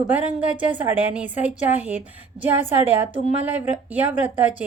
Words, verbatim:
शुभ रंगाच्या साड्या नेसायच्या आहेत, ज्या साड्या तुम्हाला व्र या व्रताचे